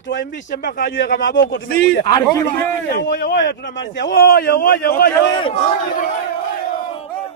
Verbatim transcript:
tuwaimbishe mpaka ajue kama Bongo tumekuja. Oye oye tunamalizia. Oye oye oye.